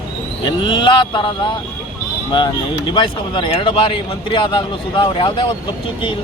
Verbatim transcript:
ಎಲ್ಲ ಥರದ ನಿಭಾಯಿಸ್ಕೊಂಡ್ಬಂದವ್ರೆ. ಎರಡು ಬಾರಿ ಮಂತ್ರಿ ಆದಾಗಲೂ ಸುಧಾ ಅವ್ರು ಯಾವುದೇ ಒಂದು ಕಪ್ಚುಕ್ಕಿ